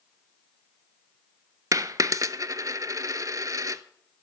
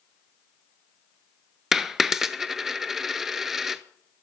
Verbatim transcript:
(no speech)